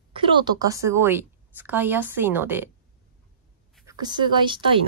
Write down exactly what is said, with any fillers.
黒とかすごい使いやすいので、複数買いしたいな。